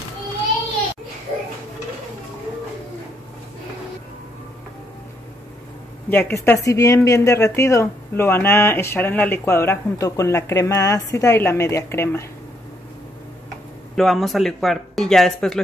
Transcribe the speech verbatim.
Ya que está así bien bien derretido, lo van a echar en la licuadora junto con la crema ácida y la media crema. Lo vamos a licuar y ya después lo